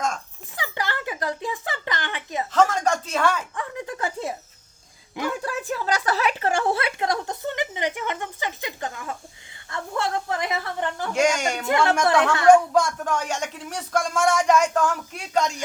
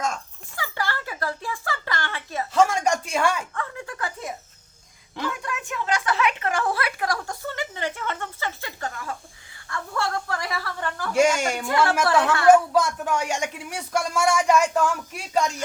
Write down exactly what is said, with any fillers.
सबटा अहाँ के गलती है, सबटा अहाँ के हमर गलती है। अपने तो कथि है कहत रहे छी हमरा से हट कर रहू, हट कर रहू तो सुनत न रहे छी, हरदम सट सट कर रहू। अब भोग पड़े है हमरा न गे मन में तो हमरो बात रह, लेकिन मिस कॉल मारा जाए तो हम की करिए।